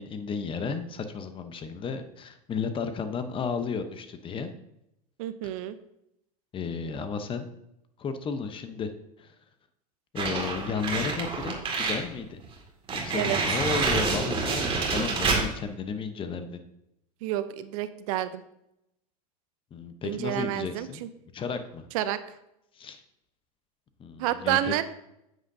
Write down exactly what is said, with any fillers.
indiğin yere saçma sapan bir şekilde millet arkandan ağlıyor düştü diye. Hı hı. Ee, ama sen kurtuldun şimdi. Ee, yanlarına direkt gider miydin? Yoksa ne Evet. oluyor lan falan böyle kendini mi incelerdin? Yok, direkt giderdim. Hmm, peki nasıl İncelemezdim gideceksin? çünkü Uçarak mı? uçarak. Hmm, Hatta yani net